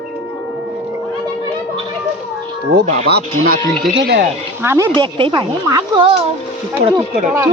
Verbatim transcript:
ও বাবা পোনা তুলতেছে দেখ, আমি দেখতেই পাই না। মা গো চুপ করো চুপ করো।